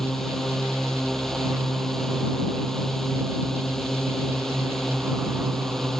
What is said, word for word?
(no speech)